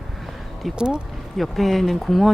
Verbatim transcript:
그리고 옆에는 공원